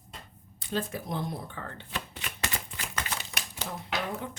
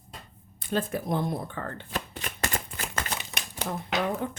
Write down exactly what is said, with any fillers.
Let's get one more card. Oh, well,